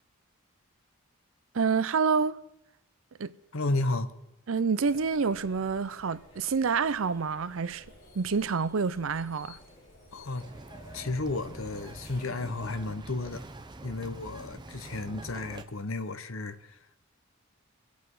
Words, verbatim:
嗯，Hello，Hello，你好。嗯，你最近有什么好新的爱好吗？还是你平常会有什么爱好啊？哦，其实我的兴趣爱好还蛮多的，因为我之前在国内我是